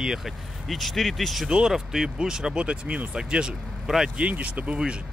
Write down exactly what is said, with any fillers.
ехать. И четыре тысячи долларов ты будешь работать в минус. А где же брать деньги, чтобы выжить?